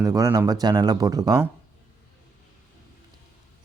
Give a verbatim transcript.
இது கூட நம்ம சேனலில் போட்டிருக்கோம்.